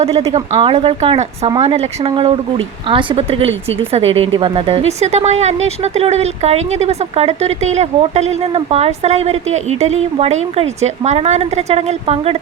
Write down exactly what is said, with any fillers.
അതിലധികം ആളുകൾക്കാണ് സമാന ലക്ഷണങ്ങളോടുകൂടി ആശുപത്രികളിൽ ചികിത്സ തേടേണ്ടി വന്നത്. വിശദമായ അന്വേഷണത്തിലൊടുവിൽ കഴിഞ്ഞ ദിവസം കടുത്തുരുത്തിയിലെ ഹോട്ടലിൽ നിന്നും പാഴ്സലായി വരുത്തിയ ഇഡലിയും വടയും കഴിച്ച് മരണാനന്തര ചടങ്ങിൽ പങ്കെടുത്ത